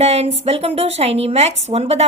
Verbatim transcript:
Friends, welcome to Saini maths. ஒன்பதாம்